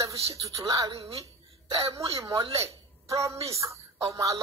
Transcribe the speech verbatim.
tẹ́ fi ṣètùtù láàrin yín tẹ́ mú ìmọ́lẹ̀ promise ọmọ